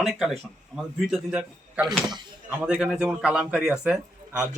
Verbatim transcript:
অনেক কালেকশন আমাদের দুইটা তিনটা কালেকশন আমাদের এখানে যেমন কালামকারী আছে আর